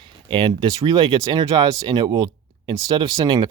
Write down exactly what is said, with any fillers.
And this relay gets energized, and it will, instead of sending the